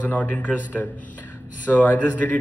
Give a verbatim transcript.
not interested. So I just did it